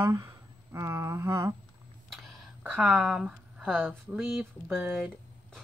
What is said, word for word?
Mm-hmm. Calm, Huff, Leaf, Bud,